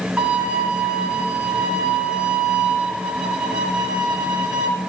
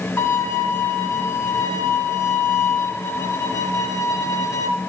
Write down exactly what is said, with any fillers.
(no speech)